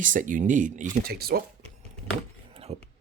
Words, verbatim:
that you need. You can take this. Oh,